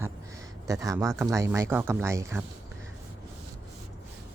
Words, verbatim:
ครับแต่ถามว่ากำไรไหมก็กำไรครับ